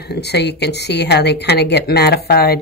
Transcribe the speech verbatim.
and so you can see how they kind of get mattified.